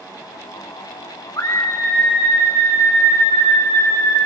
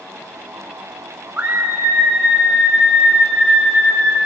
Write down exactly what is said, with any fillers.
(no speech)